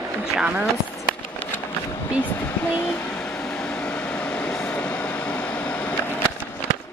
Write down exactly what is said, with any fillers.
pajamas, basically.